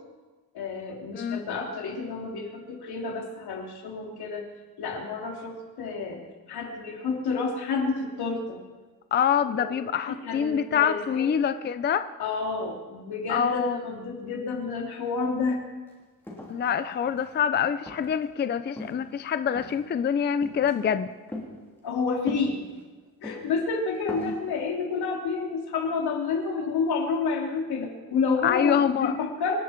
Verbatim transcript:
آه، مش كانت امم. بقى بطريقة ان هم بيحطوا كريمة بس على وشهم كده. لا، مرة شفت آه، حد بيحط راس حد في التورتة. اه، ده بيبقى حاطين كانت بتاع كارثة. طويلة كده. اه بجد انا اه. اتخضيت جدا من الحوار ده. لا، الحوار ده صعب قوي، مفيش حد يعمل كده، مفيش مفيش حد غشيم في الدنيا يعمل كده بجد. هو فيه، بس الفكرة ان احنا ايه نكون عارفين ان اصحابنا ضامنينهم ان هم عمرهم ما يعملوا كده، ولو ايوه، هم هما بيفكروا